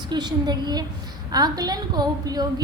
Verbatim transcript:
question देखिए, आकलन को उपयोगी